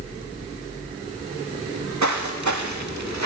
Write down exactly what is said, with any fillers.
(no speech)